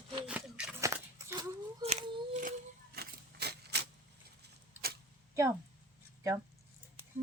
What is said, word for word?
จอมจอม